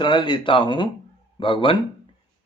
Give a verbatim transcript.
शरण लेता हूँ भगवान